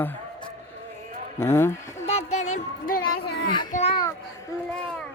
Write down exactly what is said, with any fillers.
ਹਾਂ ਦਾਦਾ ਨੇ ਬੜਾ ਸੋਹਣਾ ਕਲਾ ਬਣਾਇਆ।